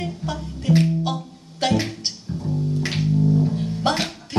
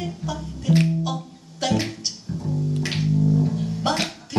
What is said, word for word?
I did all that.